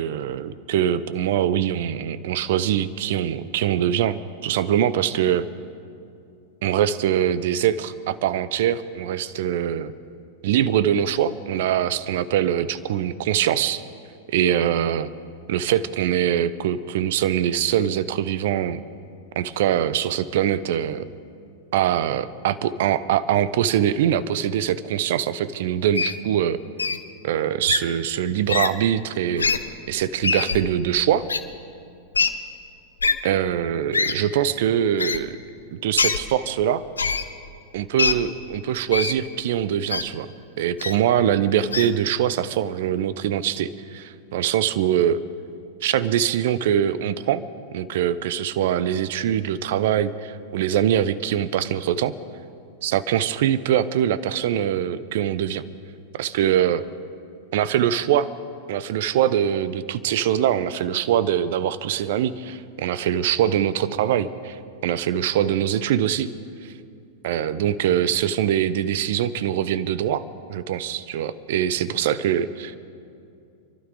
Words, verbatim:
euh, que pour moi, oui, on, on choisit qui on, qui on devient. Tout simplement parce que on reste euh, des êtres à part entière, on reste euh, libre de nos choix. On a ce qu'on appelle euh, du coup une conscience. Et euh, le fait qu'on est que, que nous sommes les seuls êtres vivants, en tout cas sur cette planète, euh, à, à, po- à, à en posséder une, à posséder cette conscience en fait qui nous donne du coup euh, euh, ce, ce libre arbitre et, et cette liberté de, de choix. Euh, je pense que de cette force-là, on peut, on peut choisir qui on devient, tu vois. Et pour moi, la liberté de choix, ça forge notre identité. Dans le sens où euh, chaque décision que on prend, donc euh, que ce soit les études, le travail ou les amis avec qui on passe notre temps, ça construit peu à peu la personne euh, que on devient. Parce que euh, on a fait le choix, on a fait le choix de, de toutes ces choses-là. On a fait le choix de- d'avoir tous ces amis. On a fait le choix de notre travail. On a fait le choix de nos études aussi. Euh, donc, euh, ce sont des, des décisions qui nous reviennent de droit, je pense, tu vois. Et c'est pour ça que